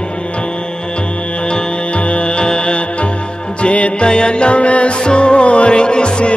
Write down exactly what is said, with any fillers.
जे तयलम सोर इस